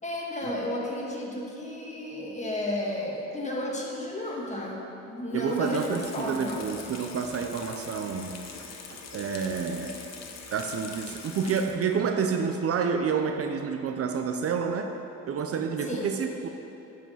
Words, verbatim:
É, não, eu acredito que é, que não atinge não, tá? Eu vou Não fazer uma pesquisa depois, principalmente. depois eu vou passar a informação, é, assim, disso. Porque, porque como é tecido muscular e, e é um mecanismo de contração da célula, né? Eu gostaria de ver. Porque Sim. se